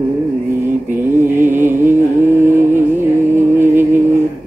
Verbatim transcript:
الكاذبين